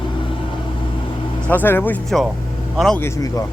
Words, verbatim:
살살 해보십시오. 안 하고 계십니까?